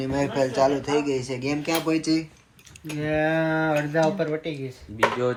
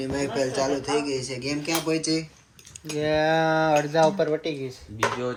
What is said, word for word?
મહેફિલ ચાલુ થઈ ગઈ છે. ગેમ ક્યાં પહોંચી? અડધા ઉપર વટી ગઈ છે. બીજો